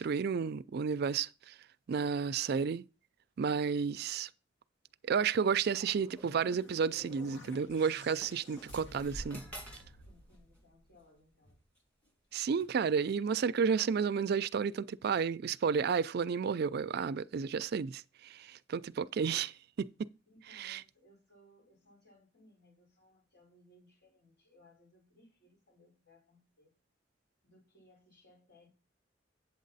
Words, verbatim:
construir um universo na série, mas eu acho que eu gosto de assistir, tipo, vários episódios seguidos, entendeu? Não gosto de ficar assistindo picotado assim, não. Sim, cara, e uma série que eu já sei mais ou menos a história, então, tipo, ai, spoiler, ai, fulaninho morreu. Eu, ah, beleza, eu já sei disso. Então, tipo, ok.